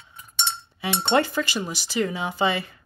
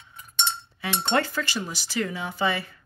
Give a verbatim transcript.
And quite frictionless too. Now if I